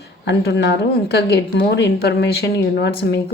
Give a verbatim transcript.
అంటున్నారు. ఇంకా get more information universe మీకు